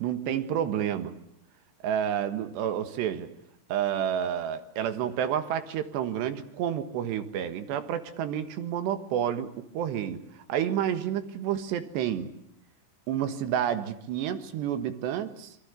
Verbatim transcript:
não tem problema. Uh, ou seja, uh, elas não pegam uma fatia tão grande como o Correio pega. Então é praticamente um monopólio o Correio. Aí imagina que você tem uma cidade de quinhentos mil habitantes